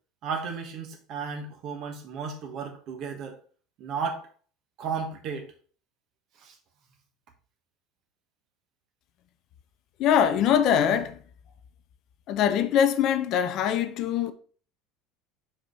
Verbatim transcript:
Automations and humans must work together, not compete. Yeah, you know that the replacement that high to